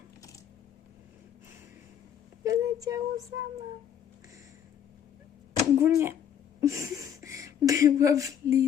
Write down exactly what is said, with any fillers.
Wyleciało sama. Ogólnie była w